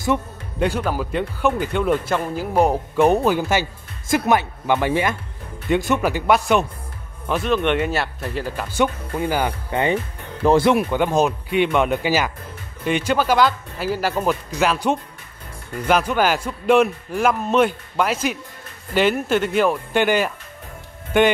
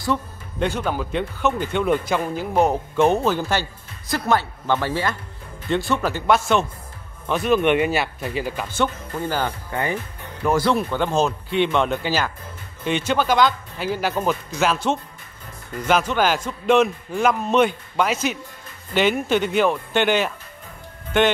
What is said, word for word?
Súp, Lê Súp là một tiếng không thể thiếu được trong những bộ cấu hình âm thanh sức mạnh và mạnh mẽ. Tiếng súp là tiếng bass sâu, nó giúp cho người nghe nhạc thể hiện được cảm xúc cũng như là cái nội dung của tâm hồn khi mà được nghe nhạc. Thì trước mắt các bác, anh Nguyễn đang có một dàn súp. Dàn súp là súp đơn năm mươi bãi xịn đến từ thương hiệu tê đê